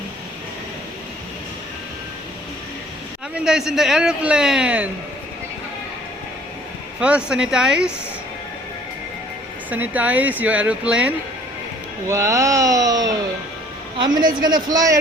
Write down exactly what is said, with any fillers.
Aminda is in the airplane. First, sanitize. Sanitize your airplane. Wow. Aminda is gonna fly.